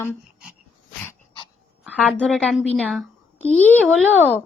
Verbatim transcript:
হাত ধরে টানবি না। কি হলো?